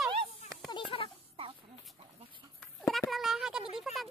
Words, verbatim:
Guys, so di sana. Tara ko lang na, haga, bidi pa